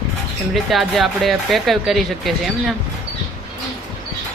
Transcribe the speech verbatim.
એમ રીતે આજે આપણે પેક કરી શકીએ છીએ એમને.